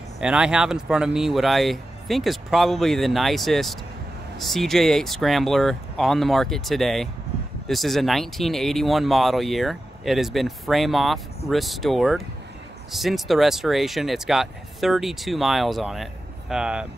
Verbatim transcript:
And I have in front of me what I think is probably the nicest C J eight Scrambler on the market today. This is a nineteen eighty-one model year. It has been frame off restored. Since the restoration, it's got thirty-two miles on it. Uh,